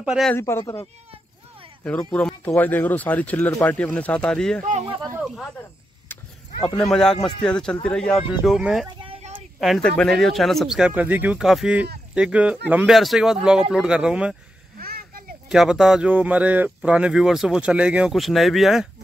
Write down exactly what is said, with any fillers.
परे ऐसी पर तरफ देख रो पूरा। तो भाई देख रो सारी चिल्लर पार्टी अपने साथ आ रही है। अपने मजाक मस्ती ऐसे चलती रही। आप वीडियो में एंड तक बने रहिए और चैनल सब्सक्राइब कर दिए, क्योंकि काफ़ी एक लंबे अरसे के बाद ब्लॉग अपलोड कर रहा हूँ मैं। क्या पता जो हमारे पुराने व्यूअर्स हैं वो चले गए और कुछ नए भी आए।